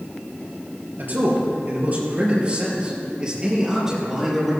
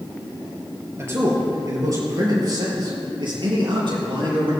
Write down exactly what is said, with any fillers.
A tool, in the most primitive sense, is any object lying over